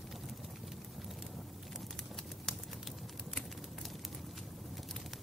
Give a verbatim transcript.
(no speech)